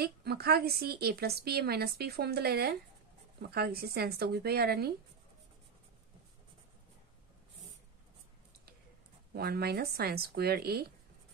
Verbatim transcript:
मखागिसी a plus b a minus b form the लेरे मखागिसी sense तो विपे यारनी one minus sin square a